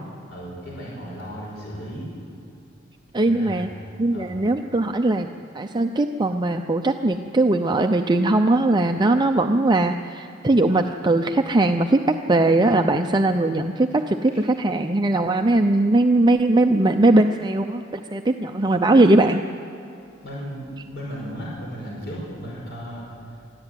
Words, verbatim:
Ê, nhưng mà nhưng mà nếu tôi hỏi là tại sao cái phần mà phụ trách những cái quyền lợi về truyền thông đó là nó nó vẫn là, thí dụ mà từ khách hàng mà feedback về á, là bạn sẽ là người nhận feedback trực tiếp từ khách hàng hay là qua mấy em mấy mấy mấy mấy, mấy bên sale á, bên sale tiếp nhận xong rồi báo về với bạn? Bên bên mình á, bên mình làm trước, bên ờ,